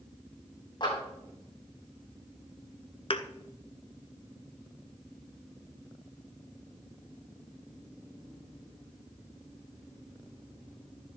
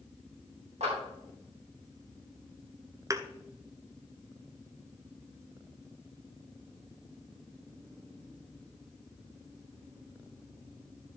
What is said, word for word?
(no speech)